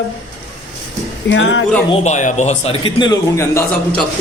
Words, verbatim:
यहाँ पूरा मोब आया बहुत सारे, कितने लोग होंगे अंदाजा कुछ आपको?